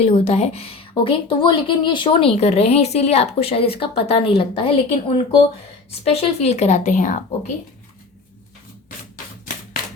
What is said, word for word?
होता है। ओके, तो वो लेकिन ये शो नहीं कर रहे हैं, इसीलिए आपको शायद इसका पता नहीं लगता है, लेकिन उनको स्पेशल फील कराते हैं आप। ओके,